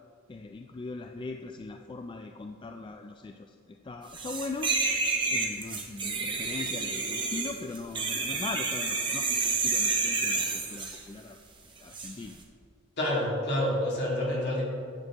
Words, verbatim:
eh, incluido en las letras y en la forma de contar la, los hechos. Está, está bueno, eh, no es mi preferencia del estilo, pero no, no, no es malo, está bueno, no es el estilo de la cultura popular argentina. Claro, claro, o sea, en realidad